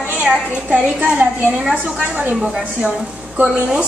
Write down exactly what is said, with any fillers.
Cristal y Carla tienen a su cargo la invocación. Con